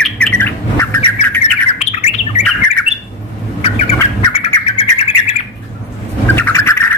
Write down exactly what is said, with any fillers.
(no speech)